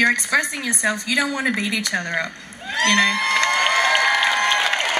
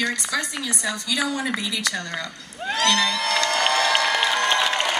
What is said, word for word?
You're expressing yourself, you don't want to beat each other up, you know.